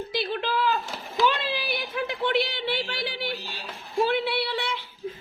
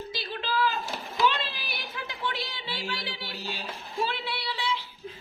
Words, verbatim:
गुडो कौन ये छंते कोड़िए नहीं पाइले नहीं कौन नहीं गले